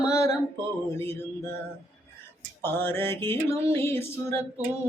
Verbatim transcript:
மரம் போலிருந்தா பாரகிலும் நீர் சுரக்கும்.